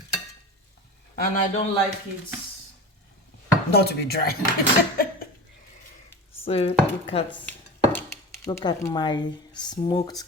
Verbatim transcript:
And I don't like it not to be dry. So look at look at my smoked